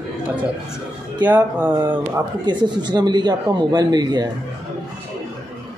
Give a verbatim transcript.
अच्छा, क्या आ, आपको कैसे सूचना मिली कि आपका मोबाइल मिल गया है?